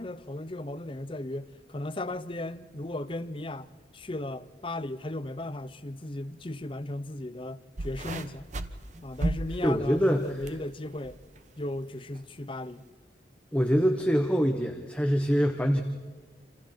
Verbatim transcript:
的讨论这个矛盾点是在于，可能塞巴斯蒂安如果跟米娅去了巴黎，他就没办法去自己继续完成自己的爵士梦想啊。但是米娅的唯一的机会就只是去巴黎。我觉得最后一点才是其实完全